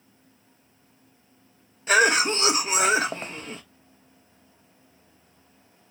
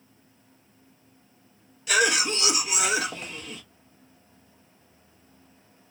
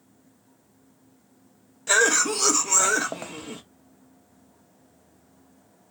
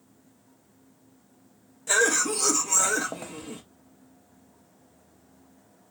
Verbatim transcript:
(no speech)